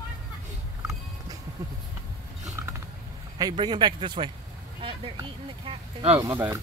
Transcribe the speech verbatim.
Hey, bring him back this way. Uh, they're eating the cat food. Oh, my bad.